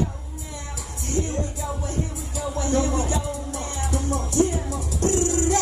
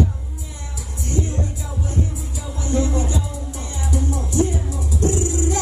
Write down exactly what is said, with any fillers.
Here we go, here we go, here we go.